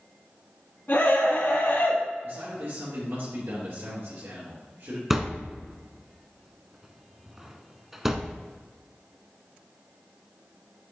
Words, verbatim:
Decidedly something must be done to silence this animal. Should it...